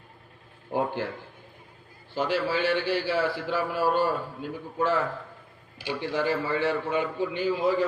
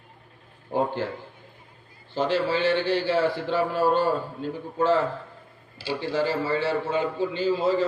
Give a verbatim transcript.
Okay. So ಅದೇ ಮಹಿಳೆಯರಿಗೆ ಈಗ ಸಿದ್ದರಾಮಯ್ಯನವರು ನಿಮಗೂ ಕೂಡ ಕೊಟ್ಟಿದ್ದಾರೆ, ಮಹಿಳೆಯರು ಕೂಡ ನೀವು ಹೋಗಿ